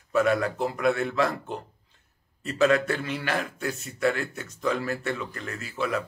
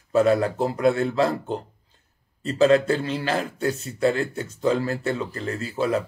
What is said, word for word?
para la compra del banco. Y para terminar, te citaré textualmente lo que le dijo a la